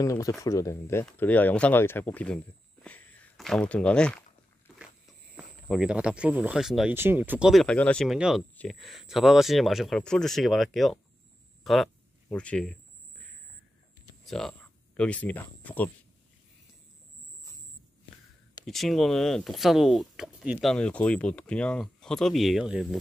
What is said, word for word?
있는 곳에 풀어줘야 되는데 그래야 영상각이 잘 뽑히던데. 아무튼 간에 여기다가 다 풀어주도록 하겠습니다. 이 친구 두꺼비를 발견하시면요 이제 잡아가시지 마시고 바로 풀어주시기 바랄게요. 가라. 옳지. 자 여기 있습니다. 두꺼비. 이 친구는 독사도 일단은 거의 뭐 그냥 허접이에요. 예, 뭐